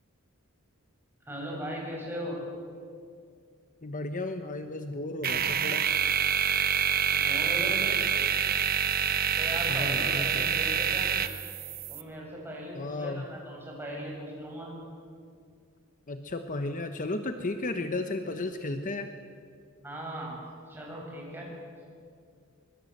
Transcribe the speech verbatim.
Hello भाई, कैसे हो? बढ़िया हूँ भाई, बस बोर हो रहा था थोड़ा। बोर हो रहे थे? तो यार हाँ पहेली थोड़ा सा। वैसे खेलते क्या? तुम मेरे से पहेली पूछ लेना, हाँ। मैं तुमसे पहेली पूछ लूंगा। अच्छा, पहेलियाँ चलो तो ठीक है, रिडल्स एंड पजल्स खेलते हैं। हाँ, चलो ठीक है।